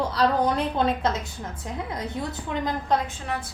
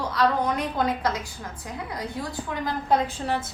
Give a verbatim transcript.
আরও অনেক অনেক কালেকশন আছে, হ্যাঁ হিউজ পরিমাণ কালেকশন আছে।